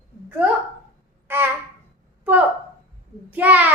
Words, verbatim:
G A P Gap.